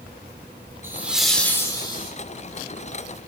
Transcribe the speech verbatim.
(no speech)